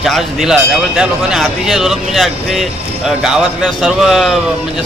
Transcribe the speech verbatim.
charge दिला त्यामुळे त्या लोकांनी अतिशय जोरात म्हणजे अगदी गावातल्या सर्व म्हणजे